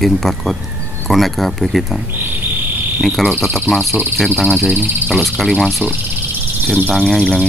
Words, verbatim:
in barcode connect ke H P kita. Ini kalau tetap masuk centang aja, ini kalau sekali masuk centangnya hilang.